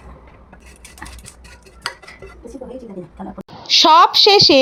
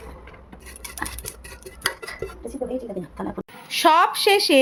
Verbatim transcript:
সব শেষে